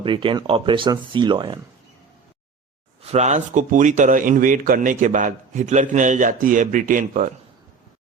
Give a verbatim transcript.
Britain operation C lion. France को पूरी तरह इन्वेड करने के बाद हिटलर की नजर जाती है ब्रिटेन पर।